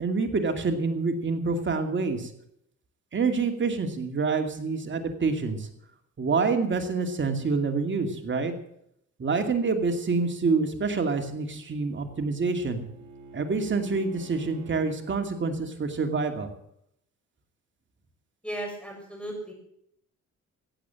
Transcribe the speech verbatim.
and reproduction in, re- in profound ways. Energy efficiency drives these adaptations. Why invest in a sense you'll never use, right? Life in the abyss seems to specialize in extreme optimization. Every sensory decision carries consequences for survival. Yes, absolutely.